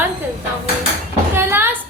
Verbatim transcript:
चलता हूँ। कैलाश